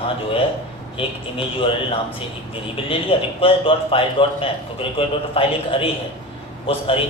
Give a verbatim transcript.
यहाँ जो है एक इमेज यूआरएल नाम से एक वेरिएबल ले लिया, require dot file dot map, क्योंकि रिक्वायर डॉट फाइल एक अरे है, उस अरे